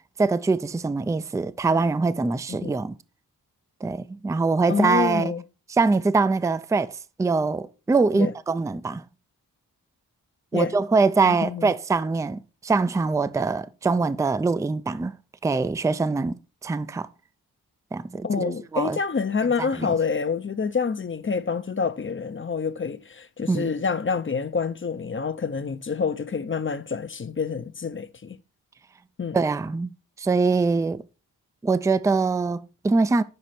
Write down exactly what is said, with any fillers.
这个句子是什么意思，台湾人会怎么使用。对，然后我会在、嗯、像你知道那个 Threads 有录音的功能吧，我就会在 Threads 上面上传我的中文的录音档给学生们参考，这样子。这就是我、哦、这样很还蛮好的耶，我觉得这样子你可以帮助到别人，然后又可以就是让、嗯、让别人关注你，然后可能你之后就可以慢慢转型变成自媒体。嗯，对啊，所以我觉得因为像